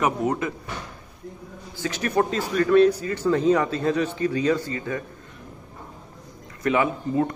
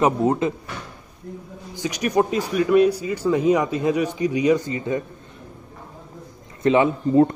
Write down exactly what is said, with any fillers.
का boot. Sixty forty split में ये सीट्स नहीं आती हैं जो इसकी रियर सीट है। फिलहाल बूट